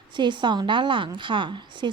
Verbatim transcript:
สี่สิบสองด้านหลังค่ะ